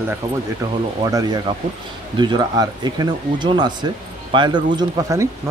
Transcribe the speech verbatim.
দেখাবো যেটা হলো অর্ডার ইয়া কাপড় দুই জোড়া। আর এখানে ওজন আছে, পায়েলটার ওজন কথা নেই